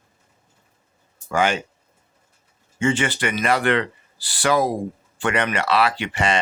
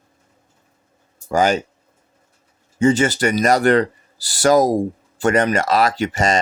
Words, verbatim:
right? You're just another soul for them to occupy